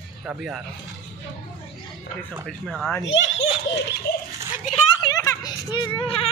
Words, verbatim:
अभी आ रहा हूँ, समझ में आ नहीं